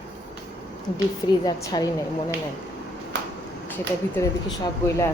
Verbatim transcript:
deep fridge আর ছাড়ি নেই, মনে নেই, সেটা ভিতরে দেখি সব গইলা